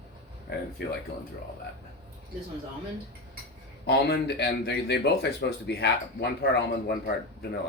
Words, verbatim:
I didn't feel like going through all that. This one's almond? Almond, and they, they both are supposed to be half, one part almond, one part vanilla.